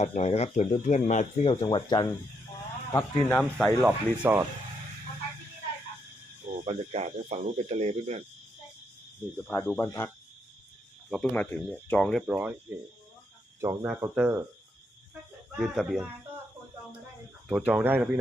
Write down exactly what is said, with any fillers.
หน่อยนะครับเพื่อนเพื่อนๆมาเที่ยวจังหวัดจันทร์พักที่น้ำใสหลอบรีสอร์ทโอ้บรรยากาศฝั่งนู้นเป็นทะเลเพื่อนๆนี่จะพาดูบ้านพักเราเพิ่งมาถึงเนี่ยจองเรียบร้อยนี่จองหน้าเคาน์เตอร์ยื่นทะเบียนโทรจองได้นะพี่